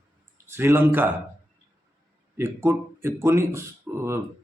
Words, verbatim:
श्रीलंका एको एकोणीस